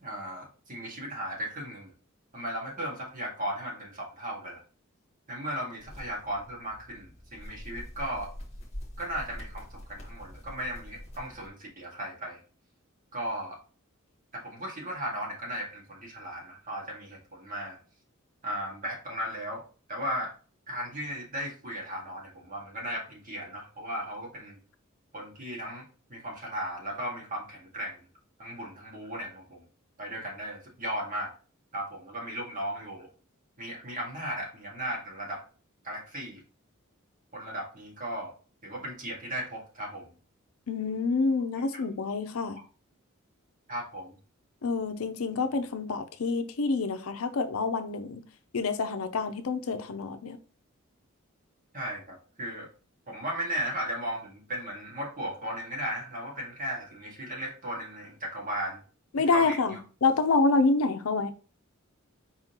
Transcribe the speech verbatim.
เอ่อสิ่งมีชีวิตหายไปครึ่งหนึ่งทำไมเราไม่เพิ่มทรัพยากรให้มันเป็นสองเท่ากันล่ะในเมื่อเรามีทรัพยากรเพิ่มมากขึ้นสิ่งมีชีวิตก็ก็น่าจะมีความสุขกันทั้งหมดแล้วก็ไม่ต้องมีต้องสูญเสียใครไปก็แต่ผมก็คิดว่าธานอสเนี่ยก็น่าจะเป็นคนที่ฉลาดนะเขาอาจจะมีเหตุผลมาอ่าแบ็กตรงนั้นแล้วแต่ว่าการที่ได้คุยกับธานอสเนี่ยผมว่ามันก็น่าจะเป็นเกียรติเนาะเพราะว่าเขาก็เป็นคนที่ทั้งมีความฉลาดแล้วก็มีความแข็งแกร่งทั้งบุญทั้งบู๊เนี่ยของผมไปด้วยกันได้สุดยอดมากครับผมแล้วก็มีลูกน้องอยู่มีมีอำนาจอะมีอำนาจระดับกาแล็กซี่คนระดับนี้ก็ถือว่าเป็นเกียรติที่ได้พบครับผมอืมน่าสนใจค่ะ ครับผมเออจริงๆก็เป็นคำตอบที่ที่ดีนะคะถ้าเกิดว่าวันหนึ่งอยู่ในสถานการณ์ที่ต้องเจอธานอสเนี่ยใช่ครับคือผมว่าไม่แน่นะอาจจะมองผมเป็นเหมือนมดปลวกตัวหนึ่งก็ได้นะเราก็เป็นแค่สิ่งมีชีวิตเล็กๆตัวหนึ่งในจักรวาลไม่ได้ที่เขามีค่ะอยู่เราต้องมองว่าเรายิ่งใหญ่เข้าไว้